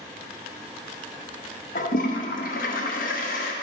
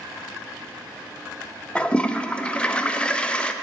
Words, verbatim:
(no speech)